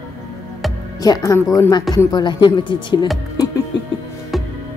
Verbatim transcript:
Ya ampun, makan polanya Mbak Cicilan.